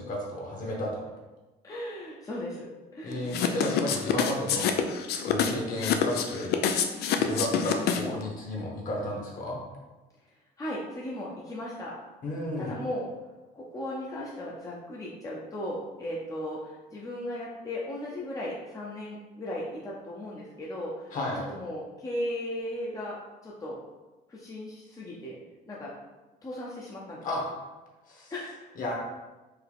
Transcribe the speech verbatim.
部活動を始めたと。そうです。えー、そして今までの経験を生かして留学学校に次も行かれたんですか？はい、次も行きました。うただん。もう、ここに関してはざっくり言っちゃうと、えっと、自分がやって同じぐらいさんねんぐらいいたと思うんですけど、ちょっとはもう経営がちょっと不振しすぎて、なんか倒産してしまったんい。ですよ。あ、いや